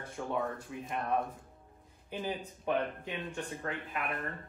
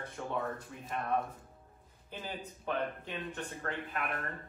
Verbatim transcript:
extra large we have in it, but again, just a great pattern.